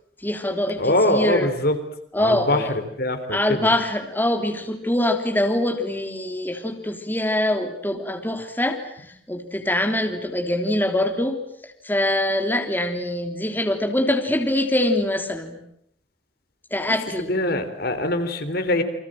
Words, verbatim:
في حدائق آه، آه كتير بالضبط، على آه، البحر ي بتاع على فكده. البحر آه، بيحطوها كده أهوّة ويحطّوا فيها وبتبقى تحفة، وبتتعمل بتبقى جميلة برضه، فلأ يعني دي حلوة، طَب وأنت بتحب إيه تاني مثلًا؟ بُصّي كأكل؟ صدقيني أ أنا مش في دماغي أي